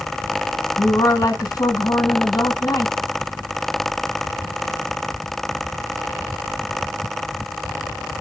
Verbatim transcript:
We run like a foghorn in the dark night.